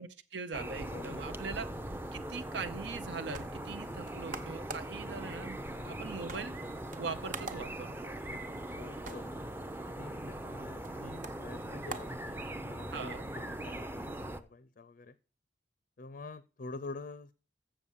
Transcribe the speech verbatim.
मुश्कील झालं एकदम. आपल्याला किती काहीही झालं, कितीही थकलो किंवा काहीही झालं ना, आपण मोबाईल वापरतोच वापरतो. हां, मोबाईलचा वगैरे. तर मग थोडं-थोडं